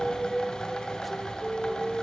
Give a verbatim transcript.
(no speech)